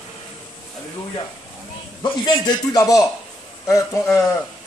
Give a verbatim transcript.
Alléluia. Donc il vient détruire d'abord euh, ton... Euh,